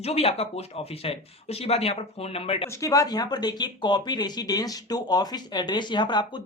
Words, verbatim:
जो भी आपका पोस्ट ऑफिस है। उसके बाद यहाँ पर फोन नंबर, उसके बाद यहाँ पर देखिए copy residence to office address, यहाँ पर आपको